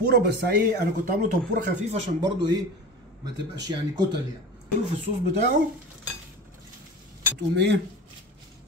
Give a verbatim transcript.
بوره، بس ايه انا كنت عامله تنفوره خفيفه عشان برضو ايه ما تبقاش يعني كتل يعني. في الصوص بتاعه تقوم ايه